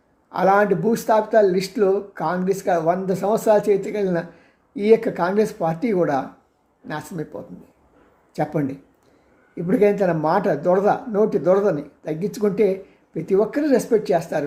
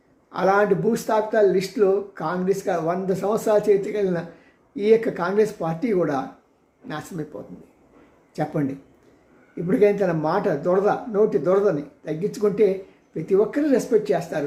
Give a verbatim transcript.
అలాంటి భూస్థాపితాల లిస్టులో కాంగ్రెస్ వంద సంవత్సరాల చరిత్ర కలిగిన ఈ యొక్క కాంగ్రెస్ పార్టీ కూడా నాశనమైపోతుంది. చెప్పండి, ఇప్పటికైనా తన మాట దురద నోటి దురదని తగ్గించుకుంటే ప్రతి ఒక్కరూ రెస్పెక్ట్ చేస్తారు.